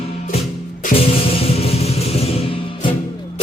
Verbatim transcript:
(no speech)